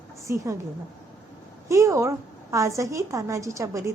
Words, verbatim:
सिंह घेऊन. ही ओळ आजही तानाजीच्या बलिदान